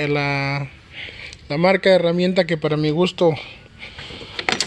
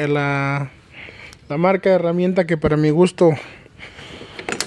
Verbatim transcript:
La, la marca de herramienta que para mi gusto